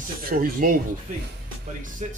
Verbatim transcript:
So he's mobile. But he sits